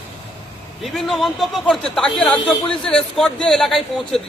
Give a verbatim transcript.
বিভিন্ন মন্তব্য করছে, তাকে রাজ্য পুলিশের এসকর্ট দিয়ে এলাকায় পৌঁছে দিচ্ছে।